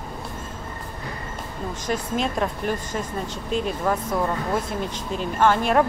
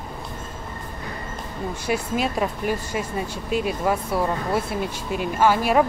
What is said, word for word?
Ну, шесть метров плюс шесть на четыре, два сорок, восемь и четыре. А, не, работает.